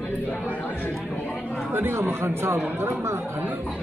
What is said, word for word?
Tadi nggak makan salmon, sekarang makan.